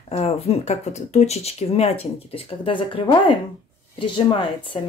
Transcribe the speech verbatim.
как вот точечки, вмятинки. То есть когда закрываем, прижимается